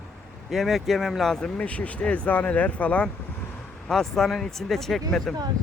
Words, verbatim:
Yemek yemem lazımmış. İşte eczaneler falan. Hastanın içinde çekmedim.